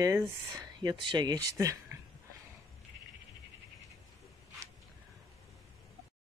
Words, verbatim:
Yatışa geçti.